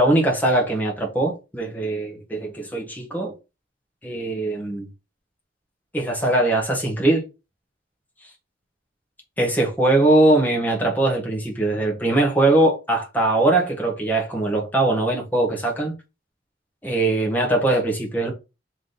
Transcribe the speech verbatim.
La única saga que me atrapó desde, desde que soy chico eh, es la saga de Assassin's Creed. Ese juego me, me atrapó desde el principio, desde el primer juego hasta ahora, que creo que ya es como el octavo o noveno juego que sacan. Eh, me atrapó desde el principio.